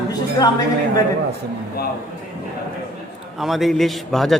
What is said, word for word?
বিশেষ করে আমরা এখানে ইনভাইটেড। আমাদের ইলিশ ভাজা